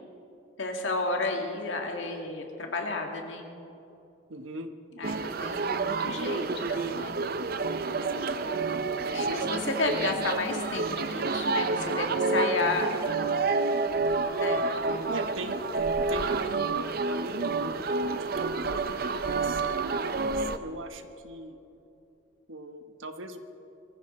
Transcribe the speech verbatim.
Dessa hora aí, a eh, trabalhada, né. Uhum. Aí tem que dar outro jeito ali, eh, assim, porque senão você deve gastar mais tempo com isso, né, você deve ensaiar né. É, tem tem muito de todas as mas eu acho que o talvez o